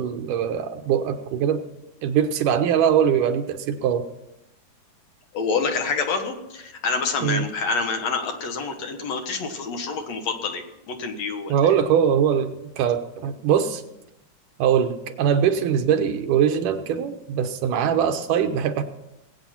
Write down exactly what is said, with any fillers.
بقك وكده. البيبسي بعديها بقى هو اللي بيبقى ليه تأثير قوي. واقول لك على حاجه برضو. انا مثلا ما- امم انا ما انا اكتر زي ما قلت، انت ما قلتش مف- مشروبك المفضل ايه؟ ممكن ديو ولا هقول لك، ايه؟ هو هو ك... بص، هقول لك انا البيبسي بالنسبه لي اوريجينال كده، بس معاه بقى السايد بحب